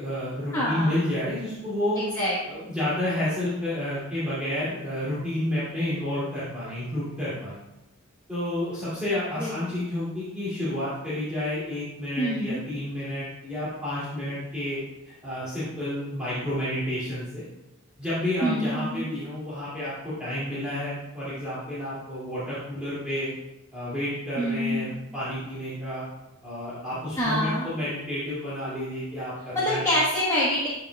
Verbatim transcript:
अ, routine मिल हाँ, जाए जिसको वो अ, एग्ज़ैक्टली। ज़्यादा हैसल क अ, के बगैर अ, रूटीन में अपने इन्वॉल्व कर पाएँ, इंक्लूड कर पाएँ। तो सबसे आ आसान बिल्कुल। चीज़ होगी कि शुरुआत करी जाए एक हुँ, मिनट या हुँ। तीन मिनट या पाँच मिनट के अ, सिंपल माइक्रो मेडिटेशन से। जब भी आप हुँ, जहाँ पे भी हो, वहाँ पे आपको टाइम मिला है, फॉर एग्ज़ाम्पल आप वाटर कूलर पे अ, वेट कर रहे हैं हुँ। पानी पीने का, अ, आप उस मोमेंट हाँ, को मेडिटेटिव बना लीजिए कि आप कर मतलब रहे हैं। कैसे मेडिटेट